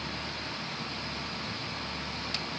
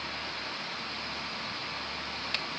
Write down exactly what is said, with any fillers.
(no speech)